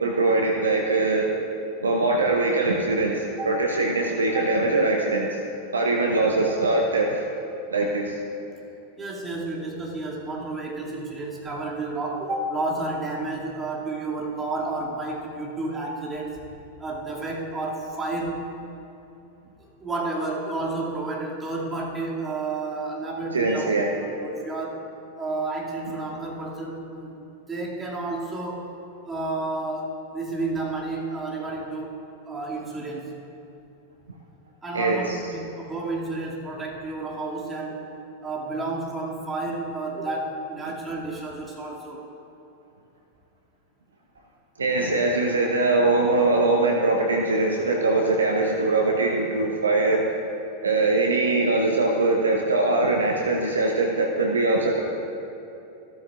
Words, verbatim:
for providing like uh, uh, motor vehicle insurance, protects against vehicle damage or accidents, or even losses or theft, like this. Yes, yes, we discuss yes. Motor vehicles insurance covered lo- loss or damage uh, to your car or bike due to accidents, uh, theft or fire, whatever. Also provided third party uh, liability Insurance, coverage. yeah. If you are uh, accident for another person, mm, they can also uh, receiving the money uh, regarding to uh, insurance. And one more thing, Yes. home insurance protect your house and uh, belongs from fire uh, that natural disasters also. Yes, as you said, the home, home and property insurance that covers the damage to property due to fire, uh, any causes of uh, theft or natural disaster that will be also covered.